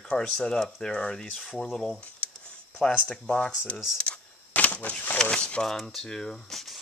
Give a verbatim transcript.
car is set up, there are these four little plastic boxes which correspond to